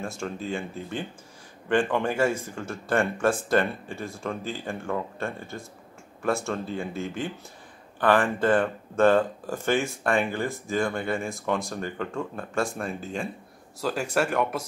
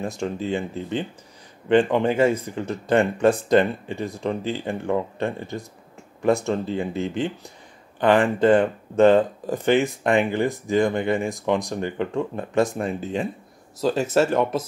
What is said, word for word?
minus twenty n dB. When omega is equal to ten plus ten, it is twenty n log ten, it is plus twenty n dB. And uh, the phase angle is j omega n is constant equal to plus ninety n. So exactly opposite